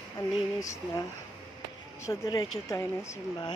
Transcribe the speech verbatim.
Ang linis na. So, diretso tayo ng simbahan.